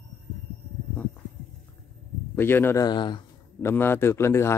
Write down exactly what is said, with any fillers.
Bây giờ nó đã đâm tược lần thứ hai.